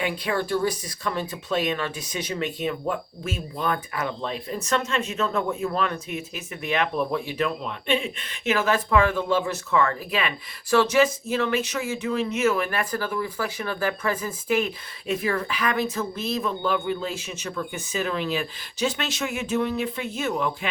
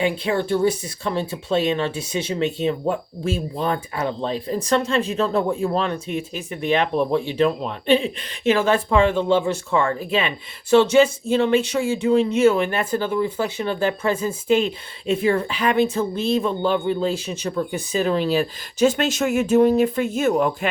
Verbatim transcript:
and characteristics come into play in our decision making of what we want out of life. And sometimes you don't know what you want until you tasted the apple of what you don't want. You know, that's part of the Lover's card again. So just, you know, make sure you're doing you. And that's another reflection of that present state. If you're having to leave a love relationship or considering it, just make sure you're doing it for you, okay?